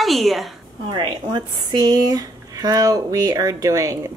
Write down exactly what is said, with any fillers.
Hi! Alright, let's see how we are doing.